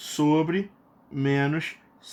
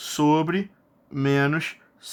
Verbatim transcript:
sobre menos